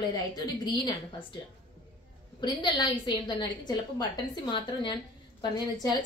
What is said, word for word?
ഒരു ഗ്രീൻ ആണ് first. Print എല്ലാം ഈ സെയിം തന്നെ ആയിരിക്കും. ചിലപ്പോൾ ബട്ടൺസ് മാത്രം ഞാൻ പറഞ്ഞതെന്ന് വെച്ചാൽ